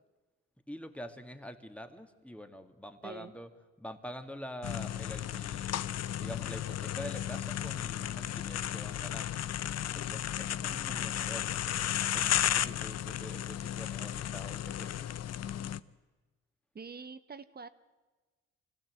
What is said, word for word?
y lo que hacen es alquilarlas y bueno, van Sí. pagando, van pagando la, el, el- digamos, la hipoteca de la casa con el alquiler que van ganando. Entonces, esos son muy buenos negocios. No sé si te gusta ese, ese tipo de negocio, o sea, ese rubro. Sí, tal cual.